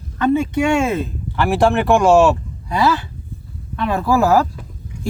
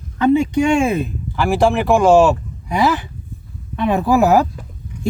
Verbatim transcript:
আপনি কে? আমি তো আপনার কলব। হ্যাঁ, আমার কলব?